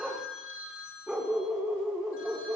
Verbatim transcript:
(no speech)